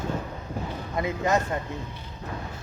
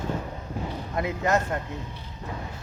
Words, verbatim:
आणि त्यासाठी